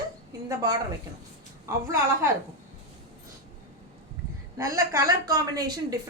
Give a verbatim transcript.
இந்த பார்டர் வைக்கணும். அவ்வளோ அழகாக இருக்கும். நல்ல கலர் காம்பினேஷன் டிஃப்ரெண்ட்.